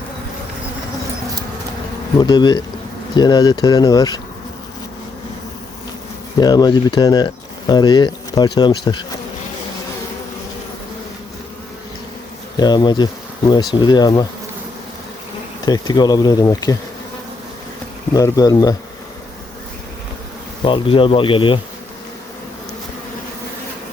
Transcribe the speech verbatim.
Burada bir cenaze töreni var. Yağmacı bir tane arıyı parçalamışlar. Yağmacı bu mevsimde de yağma teknik olabilir demek ki. Bunlar bölme. Bal, güzel bal geliyor.